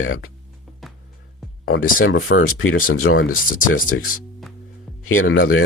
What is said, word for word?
stabbed. On December first, Peterson joined the statistics. He and another